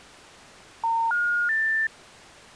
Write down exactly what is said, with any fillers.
(no speech)